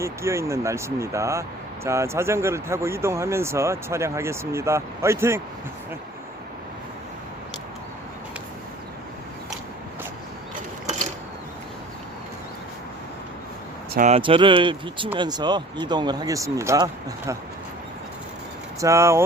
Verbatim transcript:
끼어 있는 날씨입니다. 자, 자전거를 타고 이동하면서 촬영하겠습니다. 화이팅! 자, 저를 비추면서 이동을 하겠습니다. 자,